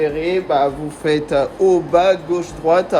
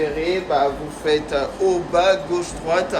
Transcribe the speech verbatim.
Bah, vous faites au bas, gauche, droite.